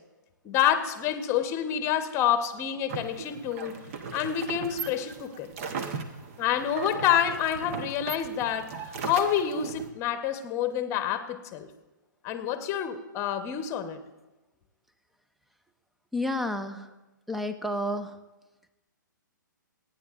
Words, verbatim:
That's when social media stops being a connection tool and becomes pressure cooker. And over time, I have realized that how we use it matters more than the app itself. And what's your uh, views on it? Yeah, like uh,